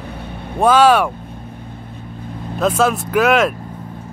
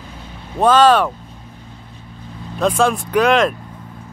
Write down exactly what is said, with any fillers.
Wow, that sounds good.